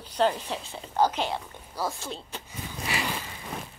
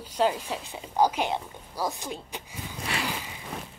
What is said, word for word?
Sorry, sorry, sorry. Okay, I'm gonna go sleep.